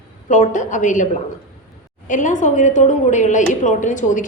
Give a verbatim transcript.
Plot available ആണ്. എല്ലാ സൗകര്യത്തോടും കൂടെയുള്ള ഈ പ്ലോട്ടിന് ചോദിക്കുന്നത്